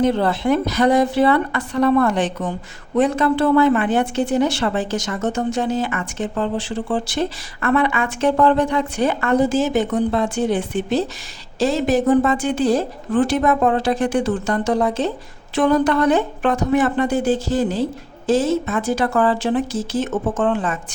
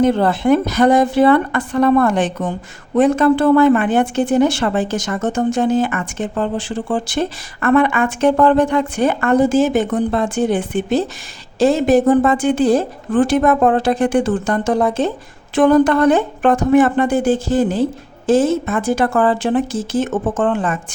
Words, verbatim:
রহিম hello everyone, আসসালামু আলাইকুম। Welcome to my Mariya's কিচেনে সবাইকে স্বাগতম জানিয়ে আজকের পর্ব শুরু করছি। আমার আজকের পর্বে থাকছে আলু দিয়ে বেগুন ভাজি রেসিপি। এই বেগুন ভাজি দিয়ে রুটি বা পরোটা খেতে দুর্দান্ত লাগে। চলুন তাহলে প্রথমে আপনাদের দেখিয়ে নেই এই ভাজিটা করার জন্য কি কি উপকরণ লাগছে।